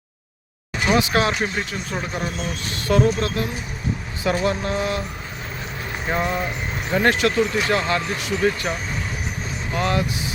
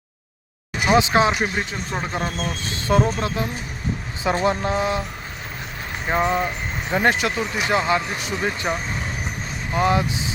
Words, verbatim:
नमस्कार पिंपरी चिंचवडकरांनो, सर्वप्रथम सर्वांना या गणेश चतुर्थीच्या हार्दिक शुभेच्छा। आज